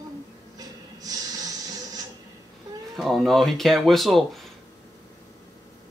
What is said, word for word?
Oh no, he can't whistle.